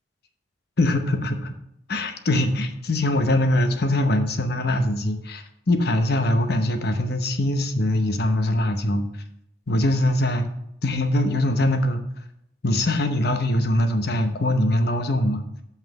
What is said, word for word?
对，之前我在那个川菜馆吃那个辣子鸡，一盘下来，我感觉百分之七十以上都是辣椒。我就是在，对，那有种在那个，你吃海底捞就有种那种在锅里面捞肉嘛，